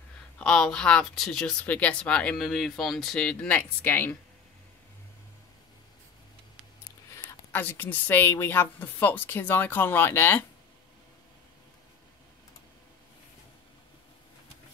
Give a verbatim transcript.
I'll have to just forget about him and move on to the next game. As you can see, we have the Fox Kids icon right there.